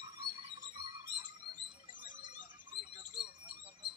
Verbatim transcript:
(no speech)